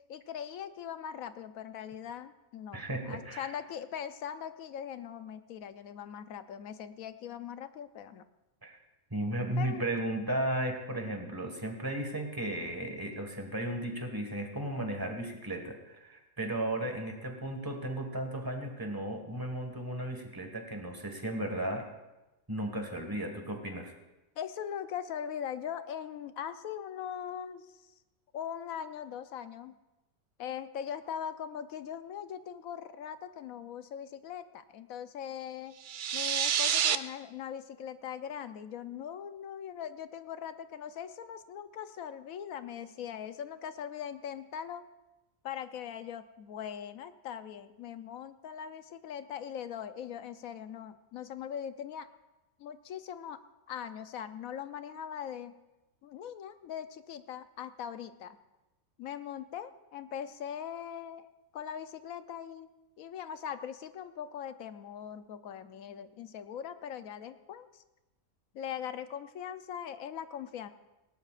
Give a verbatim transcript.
Y creía que iba más rápido, pero en realidad no. Achando aquí, pensando aquí, yo dije, no, mentira, yo no iba más rápido. Me sentía que iba más rápido, pero no. Y me- mi Pero pregunta es, por ejemplo, siempre dicen que, eh, o siempre hay un dicho que dicen, es como manejar bicicleta, pero ahora en este punto tengo tantos años que no me monto en una bicicleta que no sé si en verdad nunca se olvida. ¿Tú qué opinas? eso nunca se olvida. Yo en hace unos un año, dos años, este, yo estaba como que, Dios mío, yo tengo rato que no uso bicicleta. Entonces, mi esposo tiene una, una bicicleta grande. Y yo, no, no, yo no, yo tengo rato que no sé. Eso no- nunca se olvida, me decía. Eso nunca se olvida. Inténtalo para que vea yo. Bueno, está bien. Me monto en la bicicleta y le doy. Y yo, en serio, no, no se me olvidó. Yo tenía muchísimos años. O sea, no lo manejaba de niña, desde chiquita hasta ahorita. Me monté, empecé con la bicicleta y, y bien, o sea, al principio un poco de temor, un poco de miedo, insegura, pero ya después le agarré confianza, e- es la confianza.